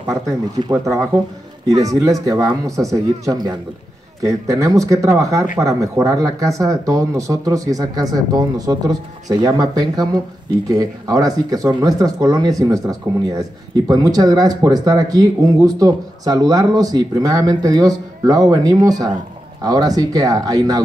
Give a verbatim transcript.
parte de mi equipo de trabajo y decirles que vamos a seguir chambeándole, que tenemos que trabajar para mejorar la casa de todos nosotros, y esa casa de todos nosotros se llama Pénjamo, y que ahora sí que son nuestras colonias y nuestras comunidades. Y pues muchas gracias por estar aquí, un gusto saludarlos, y primeramente Dios, luego venimos a, ahora sí que a, a inaugurar